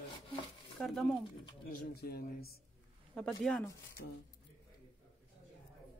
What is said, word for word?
Cardamom. Nżimti Yanis. La Badiano.